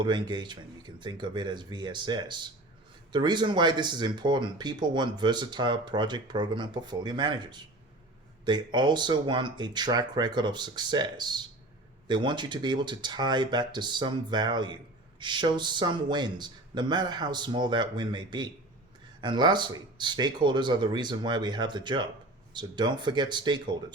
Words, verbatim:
engagement. You can think of it as V S S. The reason why this is important, people want versatile project, program, and portfolio managers. They also want a track record of success. They want you to be able to tie back to some value, show some wins, no matter how small that win may be. And lastly, stakeholders are the reason why we have the job. So don't forget stakeholders.